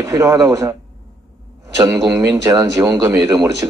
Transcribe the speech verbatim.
필요하다고 생각. 전국민 재난지원금의 이름으로 지금